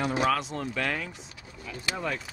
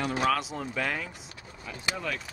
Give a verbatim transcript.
On the Roslyn Banks. I hear like